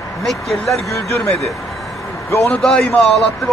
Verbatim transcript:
Mekkeliler güldürmedi. Ve onu daima ağlattı.